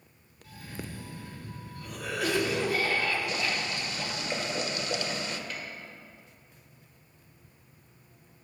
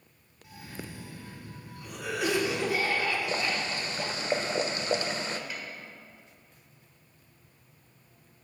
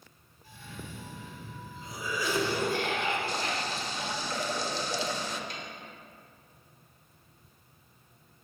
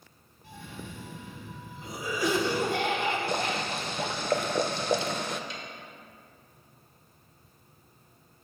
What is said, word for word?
(no speech)